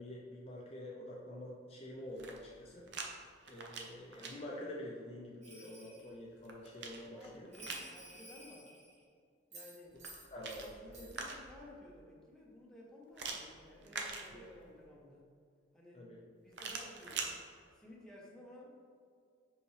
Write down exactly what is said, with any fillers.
Bir, bir bankaya odaklanma şeyim oldu açıkçası. Ee, bir bankada bile dediğim gibi böyle on altı on yedi falan şey olmaya başladı. Yani evet. Ne yapıyor demek ki ve bunu da yapan var. Hani tabii. Biz de simit yersin ama